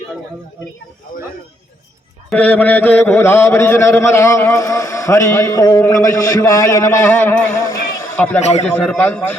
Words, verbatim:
जय जय गोदावरी नर्मदा हरि ओम नमः शिवाय नमः। आपल्या गावचे सरपंच